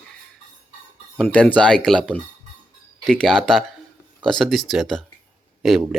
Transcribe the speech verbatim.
पण त्यांचं ऐकलं आपण. ठीक आहे, आता कसं दिसतोय आता? ए बुबड्या